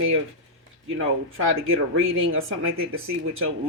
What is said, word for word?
may have, you know, tried to get a reading or something like that to see what your